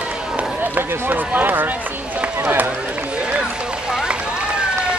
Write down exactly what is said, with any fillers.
That, that's more so far. I've seen so far. Yeah. So far.